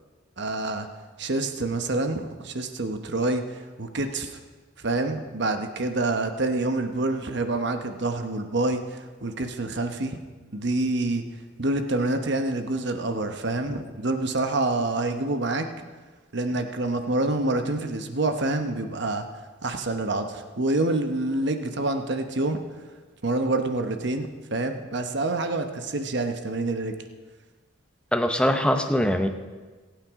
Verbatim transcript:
آه شيست مثلا، شيست وتراي وكتف، فاهم؟ بعد كده تاني يوم البول هيبقى معاك الظهر والباي والكتف الخلفي. دي دول التمرينات يعني للجزء الأبر، فاهم؟ دول بصراحة هيجيبوا معاك، لأنك لما تمرنهم مرتين في الأسبوع فاهم بيبقى أحسن للعضل. ويوم الليج طبعا تالت يوم تمرنه برضو مرتين، فاهم؟ بس أهم حاجة ما تكسلش يعني في تمارين الرجل. انا بصراحه اصلا يعني